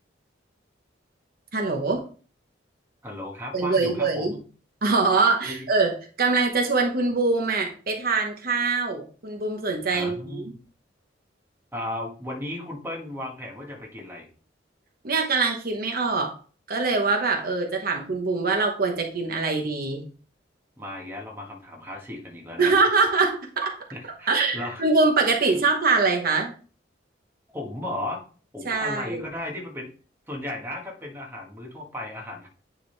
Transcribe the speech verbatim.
ฮัลโหลฮัลโหลครับเว่ยว่างอยู่เว่ยเว่ยครับผมอ๋อมีเออกำลังจะชวนคุณบูมอ่ะไปทานข้าวคุณบูมสนใจอ่ไหมาอ่าวันนี้คุณเปิ้ลวางแผนว่าจะไปกินอะไรเนี่ยกำลังคิดไม่ออกก็เลยว่าแบบเออจะถามคุณบูมว่าเราควรจะกินอะไรดี มาอีกแล้วเรามาคำถามคลาสสิกกันอีกแล้วนะแล้ว คุณบูมปกติชอบทานอะไรคะผมเหรอผมใช่อะไรก็ได้ที่มันเป็นส่วนใหญ่นะถ้าเป็นอาหารมื้อทั่วไปอาหาร